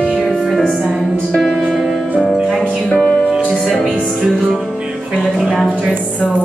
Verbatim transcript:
Peter for the sound. Thank you, Giuseppe Strudel, for looking after us so